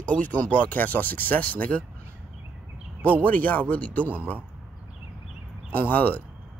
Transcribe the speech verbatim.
Always gonna broadcast our success, nigga. But what are y'all really doing, bro? On H U D.